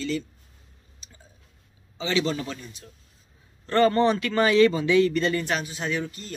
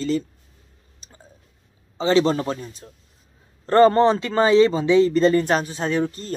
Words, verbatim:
ले अगाडि बढ्नु पर्ने हुन्छ। र म अन्तिममा यही भन्दै बिदा लिन चाहन्छु साथीहरु कि